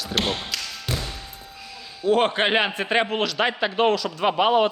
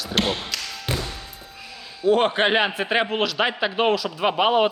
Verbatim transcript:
Стрибок. О, Колян, це треба було ждати так довго, щоб два бала